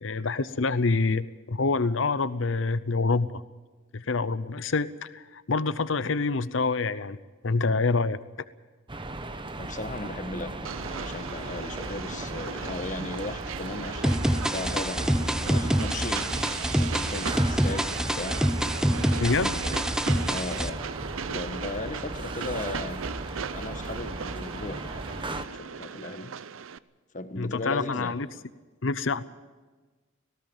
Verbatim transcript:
آه، بحس الاهلي هو الاقرب آه، لاوروبا، لفرق اوروبا. بس برضه الفتره الاخيره دي مستوى واقع يعني. انت ايه رايك؟ بصراحة أنا بحب الأهلي عشان الأهلي بس أو يعني لوحده كمان عشان ده هيبقى ماتشين بجد؟ لأن بقالي فترة كده أنا وأصحابي بنروح الأهلي، انت فبتبقى تعرف لذيذة انا يعني. نفسي نفسي